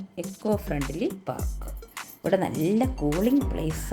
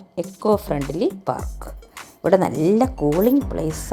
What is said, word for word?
Eco friendly park. ഇവിടെ നല്ല cooling place